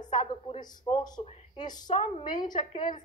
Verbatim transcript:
por esforço, e somente aqueles